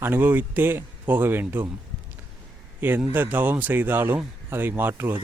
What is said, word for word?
அனுபவித்தே போக வேண்டும். எந்த தவம் செய்தாலும் அதை மாற்றுவது